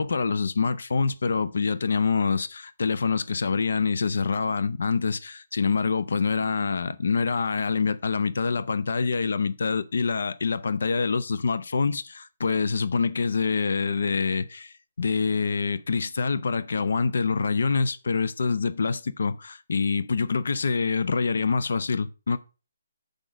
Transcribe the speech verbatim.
para los smartphones, pero pues ya teníamos teléfonos que se abrían y se cerraban antes. Sin embargo, pues no era, no era a la, a la mitad de la pantalla y la mitad y la, y la pantalla de los smartphones, pues se supone que es de, de, de cristal para que aguante los rayones, pero esto es de plástico y pues yo creo que se rayaría más fácil, ¿no?